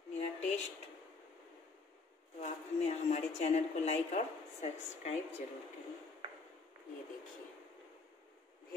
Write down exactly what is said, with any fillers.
मेरा टेस्ट। तो आप हमें हमारे चैनल को लाइक और सब्सक्राइब ज़रूर करें। ये देखिए।